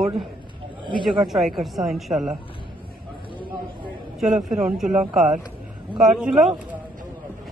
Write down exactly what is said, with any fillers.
और भी जगह ट्राई करसा इंशाल्लाह। चलो फिर हुण चुला कार कार चुला